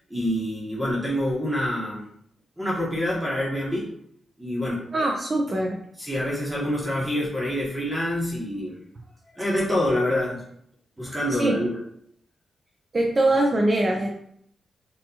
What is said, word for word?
Y bueno, tengo una, una propiedad para Airbnb. Y bueno, Ah, súper. sí, a veces algunos trabajillos por ahí de freelance y eh, de todo, la verdad. Buscando. Sí, de todas maneras.